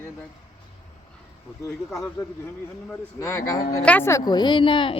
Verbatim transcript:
কাঁচা কই এই না